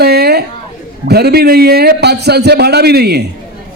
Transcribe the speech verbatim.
घर भी नहीं है, पांच साल से भाड़ा भी नहीं है।